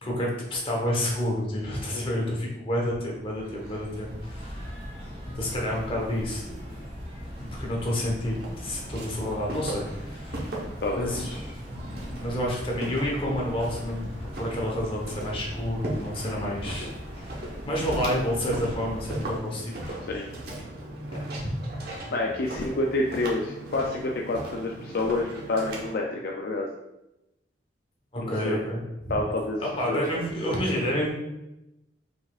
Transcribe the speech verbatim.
Porque tipo, está bem seguro, tipo, estás a ver? Eu fico bué da tempo, bué da tempo, bué da tempo. Então se calhar é um bocado disso. Porque eu não estou a sentir, estou a salvar não sei. Talvez. Mas eu acho que também eu ia com o manual por aquela razão de ser mais seguro, não ser mais. mais reliable, de certa forma, de certa forma, sim. Bem, aqui cinquenta e três, quase cinquenta e quatro por cento das pessoas votaram em elétrica, por acaso. Ok, ok. Ah pá, devem, imagina, devem,